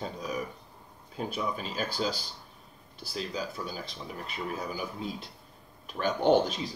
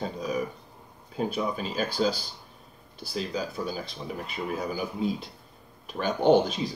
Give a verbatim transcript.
kind of pinch off any excess to save that for the next one, to make sure we have enough meat to wrap all the cheeses.